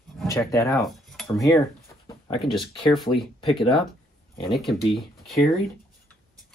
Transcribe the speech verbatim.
check that out. From here, I can just carefully pick it up, and it can be carried